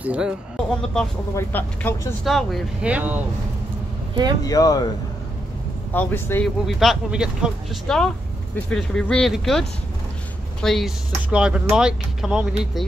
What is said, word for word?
Yeah. On the bus on the way back to Colchester with him. Oh. Him. Yo. Obviously, we'll be back when we get to Colchester. This video's going to be really good. Please subscribe and like. Come on, we need these.